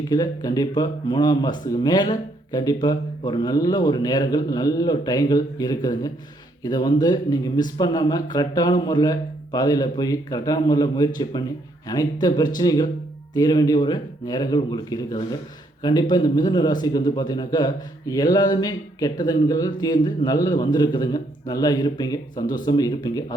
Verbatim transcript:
கண்டிப்பாக மூணாம் மாதத்துக்கு மேலே கண்டிப்பாக ஒரு நல்ல ஒரு நேரங்கள் நல்ல டைங்கள் இருக்குதுங்க. இதை வந்து நீங்கள் மிஸ் பண்ணாமல் கரெக்டான முறையில் பாதையில் போய் கரெக்டான முறையில் முயற்சி பண்ணி அனைத்து பிரச்சனைகள் தீர வேண்டிய ஒரு நேரங்கள் உங்களுக்கு இருக்குதுங்க. கண்டிப்பாக இந்த மிதுன ராசிக்கு வந்து பார்த்திங்கனாக்கா எல்லாருமே கெட்டதன்கள் தீர்ந்து நல்லது வந்திருக்குதுங்க. நல்லா இருப்பீங்க, சந்தோஷமாக இருப்பீங்க.